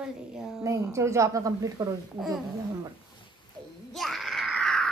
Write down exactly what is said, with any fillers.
नहीं चलो जो अपना कंप्लीट करो जो भी होमवर्क।